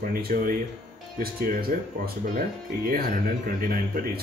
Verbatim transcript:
नीचे हो रही है, जिसकी वजह से पॉसिबल है कि ये वन ट्वेंटी नाइन पर रीच